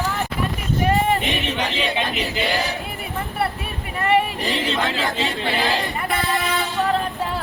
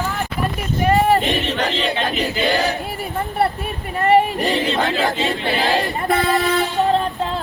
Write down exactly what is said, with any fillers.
நீதிபதியை கண்டித்து நீதிமன்ற தீர்ப்பினை நீதிமன்ற தீர்ப்பினை